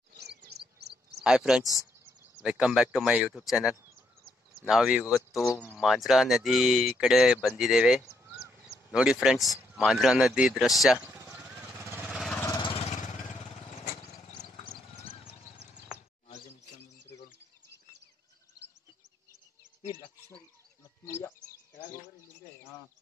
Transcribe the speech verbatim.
Hi friends, welcome back to my YouTube channel. ನಾವಿವತ್ತು ಮಾಂಜ್ರಾ ನದಿ ಕಡೆ ಬಂದಿದ್ದೇವೆ. ನೋಡಿ ಫ್ರೆಂಡ್ಸ್, ಮಾಂಜ್ರಾ ನದಿ ದೃಶ್ಯ. ಮಾಜಿ ಮುಖ್ಯಮಂತ್ರಿಗಳು ಈ ಲಕ್ಷ್ಮಿ ಲಕ್ಷ್ಮಯ್ಯ